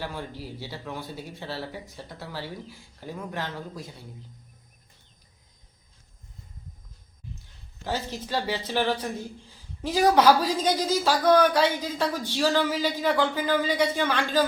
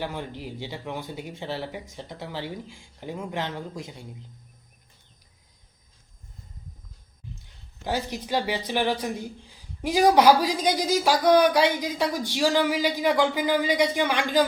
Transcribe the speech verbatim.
मोर deal जेटा promotion देखिबी सेटा ला pack सेटा तक मारिबनी खाली मो ब्रांड बागु पैसा खाइ नेबी गाइस किछला बैचलर अछंती निजे को भाबु जदी गाइस जदी ताको गाइस जदी ताको जियो न मिलले कि गर्लफ्रेंड न मिलले गाइस कि मांडू